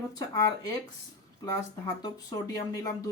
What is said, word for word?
হচ্ছে আর x plus ধাতব sodium নিলাম